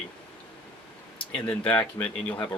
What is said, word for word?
and then vacuum it, and you'll have a